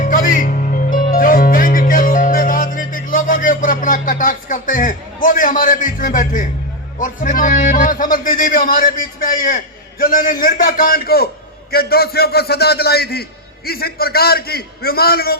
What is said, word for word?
कवि जो व्यंग के रूप में राजनीतिक लोगों के ऊपर अपना कटाक्ष करते हैं वो भी हमारे बीच में बैठे हैं। और श्रीमान समर्थी जी भी हमारे बीच में आई है जिन्होंने निर्भया कांड को के दोषियों को सजा दिलाई थी। इसी प्रकार की विमान